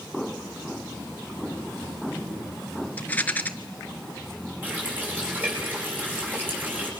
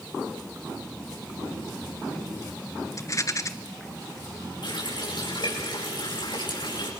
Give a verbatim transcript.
(no speech)